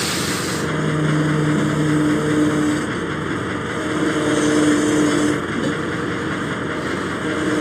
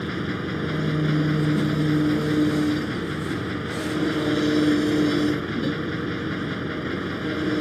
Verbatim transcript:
(no speech)